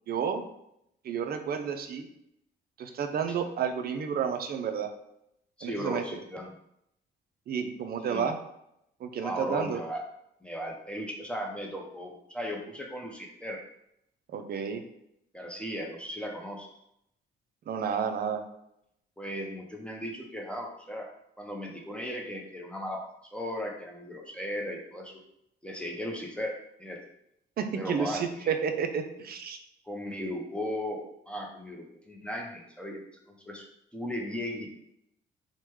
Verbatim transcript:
Yo, que yo recuerde, sí, tú estás dando algoritmo y programación, ¿verdad? En Sí, este bro, sí, semestre. estoy dando. ¿Y cómo te Sí. va? ¿Con quién la Ah, estás bro, me dando? va, me va el peluche. O sea, me tocó. O sea, yo puse con Lucifer Ok. García, no sé si la conoces. No, nada, nada. Pues muchos me han dicho que, ajá, o sea, cuando metí con ella, que, que era una mala profesora, que era muy grosera y todo eso. Le decía que Lucifer, fíjate. Que Pero, lo joder, hiciste. con mi grupo, ah, con mi grupo, un ángel, ¿sabes? Que se construye su pule bien y